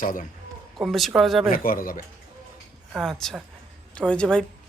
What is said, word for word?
চা দাম কম বেশি করা যাবে? করা যাবে। আচ্ছা, তো এই যে ভাই